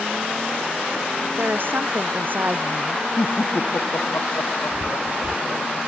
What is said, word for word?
There is something inside me.